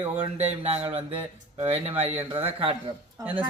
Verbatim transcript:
ஒவ்வொரு டைம் நாங்கள் வந்து என்ன மாதிரின்றதை காட்டுறோம். என்ன